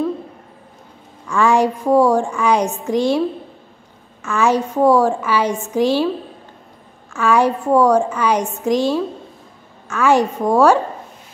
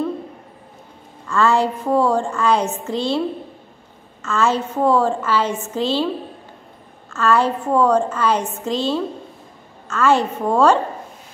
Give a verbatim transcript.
I for ice cream. I for ice cream. I for ice cream. I for